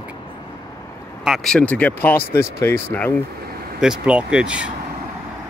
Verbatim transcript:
action to get past this place now, this blockage.